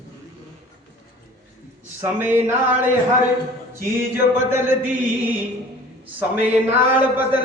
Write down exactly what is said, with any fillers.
ਸਮੇਂ ਨਾਲ ਹਰ ਚੀਜ਼ ਬਦਲਦੀ ਸਮੇਂ ਨਾਲ ਬਦਲ